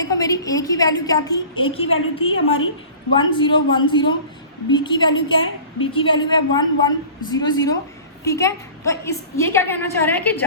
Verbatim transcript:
देखो मेरी ए की वैल्यू क्या थी, ए की वैल्यू थी हमारी one zero one zero, B की वैल्यू क्या है, बी की वैल्यू है वन वन ज़ीरो ज़ीरो, ठीक है। तो इस ये क्या कहना चाह रहा है कि